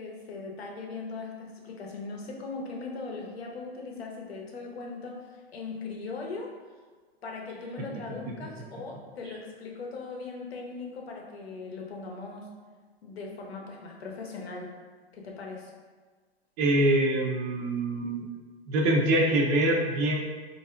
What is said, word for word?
se detalle bien toda esta explicación. No sé cómo qué metodología puedo utilizar, si te echo el cuento en criollo para que tú me lo traduzcas o te lo explico todo bien técnico para que lo pongamos de forma pues más profesional. ¿Qué te parece? Em, yo tendría que ver bien